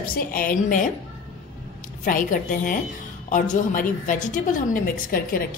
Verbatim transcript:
सबसे एंड में फ्राई करते हैं और जो हमारी वेजिटेबल हमने मिक्स करके रखी